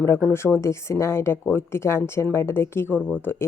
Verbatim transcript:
আমরা কোনো সময় দেখছি না এটা কই থেকে আনছেন বা এটা দিয়ে কী করবো। তো